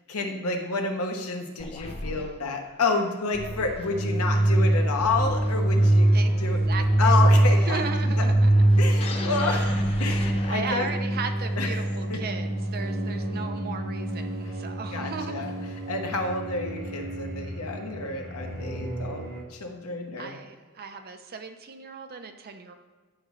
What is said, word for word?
Can like, what emotions did you feel that oh, like, for would you not do it at all, or would you do it Exactly. Oh, okay, well, I I already can had the beautiful kids. There's there's no more reason, so Gotcha. And how old are your kids? Are they young, or are they adult children, or I I have a seventeen-year-old and a ten-year-old.